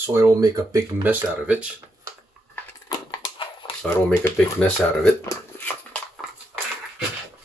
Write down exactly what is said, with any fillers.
so I don't make a big mess out of it. So I don't make a big mess out of it.